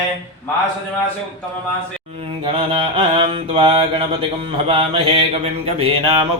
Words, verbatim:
मासजमासे उत्तममासे गणनां त्वा गणपतिं हवामहे कविं कवीनामुप